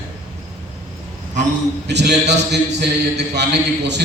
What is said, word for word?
हम पिछले दस दिन से ये दिखवाने की कोशिश